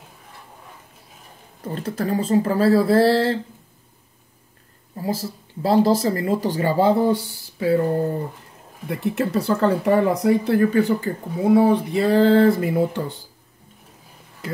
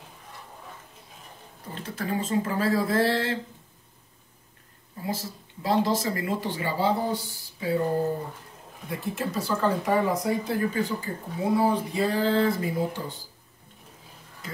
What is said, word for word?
Ahorita tenemos un promedio de... Vamos, van doce minutos grabados, pero de aquí que empezó a calentar el aceite yo pienso que como unos diez minutos.